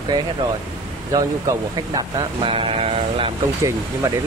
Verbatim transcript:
Ok hết rồi. Do nhu cầu của khách đặt á, mà làm công trình nhưng mà đến